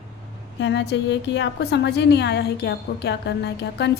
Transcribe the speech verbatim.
कहना चाहिए कि आपको समझ ही नहीं आया है कि आपको क्या करना है, क्या कन्फ्यूजन